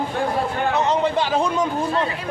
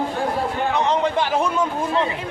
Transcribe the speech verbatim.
ông ông bệnh bạn là hôn môn hôn môn